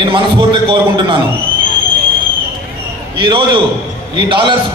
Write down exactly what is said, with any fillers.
నేను మనస్ఫూర్తిగా కోరుకుంటున్నాను. ఈరోజు ఈ డాలర్స్